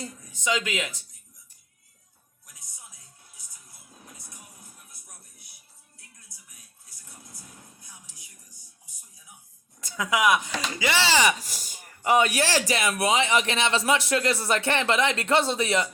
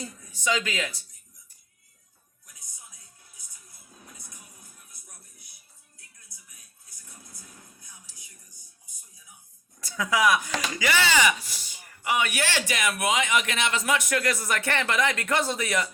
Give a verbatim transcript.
so be it. Yeah! Oh yeah, damn right. I can have as much sugars as I can, but hey, because of the uh,